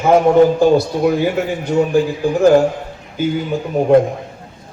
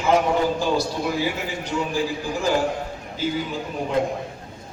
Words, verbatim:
ಹಾಳು ಮಾಡುವಂಥ ವಸ್ತುಗಳು ಏನಾರ ನಿಮ್ಮ ಜೀವನದಾಗಿತ್ತಂದ್ರೆ ಟಿ ವಿ ಮತ್ತು ಮೊಬೈಲ್.